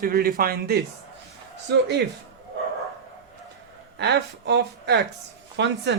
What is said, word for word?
we will define this. So if f of x function